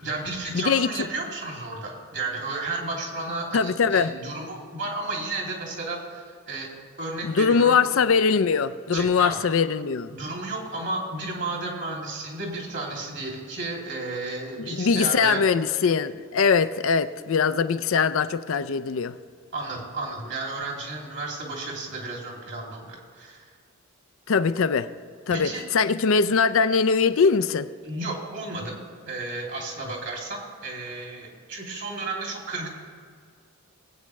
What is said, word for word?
Ya, bir Bir de filtrasyon İta yapıyor musunuz orada? Yani, öyle her başvurana, Tabii, eee, tabii. durumu var ama yine de mesela, eee, örnek Durumu veriyorum, varsa verilmiyor. şey, Durumu varsa pardon, verilmiyor. durumu yok ama biri maden mühendisliğinde, bir tanesi diyelim ki, eee, bilgisayar Bilgisayar veya mühendisliği. Evet, evet. Biraz da bilgisayar daha çok tercih ediliyor. Anladım, anladım. Yani öğrencilerin üniversite başarısı da biraz ön planda oluyor. Tabii, tabii. Tabii. Peki, Sen İTÜ Mezunlar Derneği'ne üye değil misin? yok olmadım, eee, aslına bakarsan. Eee, çünkü son dönemde çok kırgın